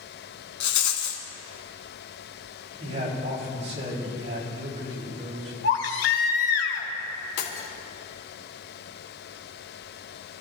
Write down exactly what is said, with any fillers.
He had often said he had liberty